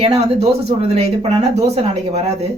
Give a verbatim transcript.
ஏன்னா வந்து தோசை சுடுறதுல இது பண்ணானா தோசை நாளைக்கு வராது.